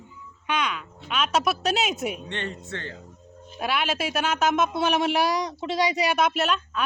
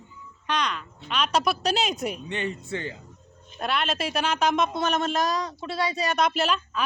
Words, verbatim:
हा आता फक्त न्यायचंय न्यायचंय तर आलं तर इथं आता बाप्पू मला म्हणलं कुठं जायचंय आता आपल्याला